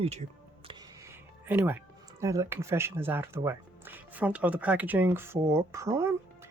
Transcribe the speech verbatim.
YouTube. Anyway, now that confession is out of the way. Front of the packaging for Prime,